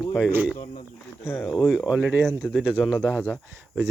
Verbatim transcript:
হয় হ্যাঁ ওই অলরেডি আনতে দুইটা ঝর্ণা দেখা যা ওই